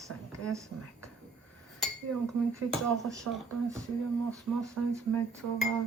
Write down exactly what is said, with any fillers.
Senk ես մեկ։ Իրանք մի քիչ աղը շատ են սիրում, ասում ասենց մեծով